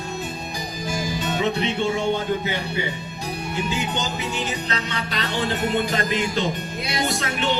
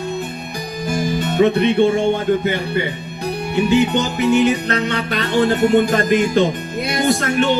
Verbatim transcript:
Rodrigo Roa Duterte. Hindi po pinilit lang mga tao na pumunta dito. Yes. Pusang loob.